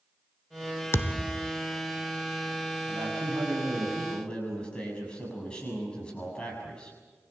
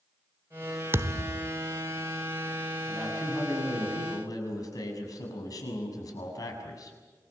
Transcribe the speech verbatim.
About two hundred million people live in the stage of simple machines and small factories.